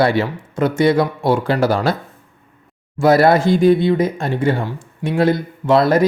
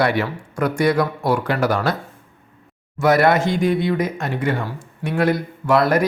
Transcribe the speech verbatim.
കാര്യം പ്രത്യേകം ഓർക്കേണ്ടതാണ്. വരാഹി ദേവിയുടെ അനുഗ്രഹം നിങ്ങളിൽ വളരെ